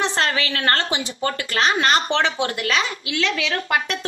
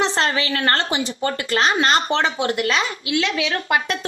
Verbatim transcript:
மசாலா வேணும்னாலும் கொஞ்சம் போட்டுக்கலாம். நான் போட போறது இல்ல. இல்ல வெறும் பட்டை